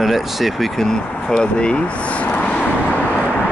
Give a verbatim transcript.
Let's see if we can follow these.